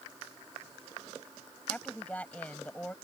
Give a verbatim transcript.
After we got in, the orc